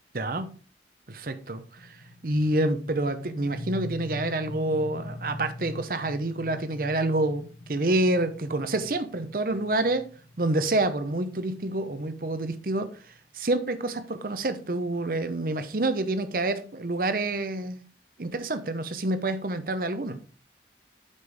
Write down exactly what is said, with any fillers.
Ya, perfecto. Y, eh, pero te- me imagino que tiene que haber algo, aparte de cosas agrícolas, tiene que haber algo que ver, que conocer siempre, en todos los lugares, donde sea, por muy turístico o muy poco turístico, siempre hay cosas por conocer. Tú, eh, me imagino que tienen que haber lugares interesantes. No sé si me puedes comentar de alguno.